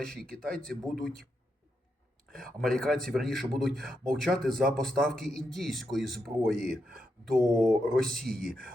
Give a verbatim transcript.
І китайці будуть, американці, верніше, будуть мовчати за поставки індійської зброї до Росії.